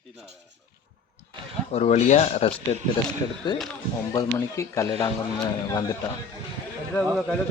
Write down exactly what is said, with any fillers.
ஒரு வழியாக ரெஸ்ட் எடுத்து ரெஸ்ட் எடுத்து ஒன்பது மணிக்கு கல்லடாங்கன்னு வந்துட்டோம்.